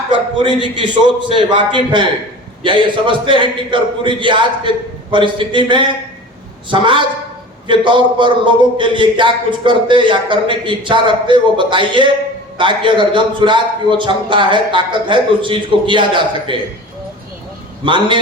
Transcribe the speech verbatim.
कर्पूरी जी की सोच से वाकिफ हैं या ये समझते हैं कि कर्पूरी जी आज के परिस्थिति में समाज के तौर पर लोगों के लिए क्या कुछ करते या करने की इच्छा रखते, वो बताइए, ताकि अगर जन सुराज की वो क्षमता है, ताकत है, तो उस चीज को किया जा सके। माननीय